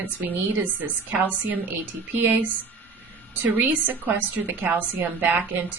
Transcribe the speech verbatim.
we need is this calcium A T P ase to resequester the calcium back into